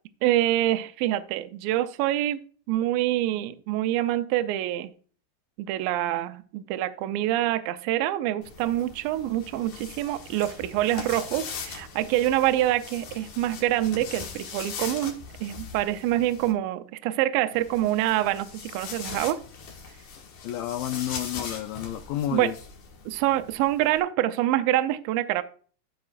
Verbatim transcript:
Eh, fíjate, yo soy muy, muy amante de, de la, de la comida casera. Me gusta mucho, mucho, muchísimo los frijoles rojos. Aquí hay una variedad que es más grande que el frijol común. Eh, parece más bien como, está cerca de ser como una haba. No sé si conoces las habas. La baba no, no, la verdad, no la. ¿Cómo Bueno, es? son, son granos, pero son más grandes que una cara.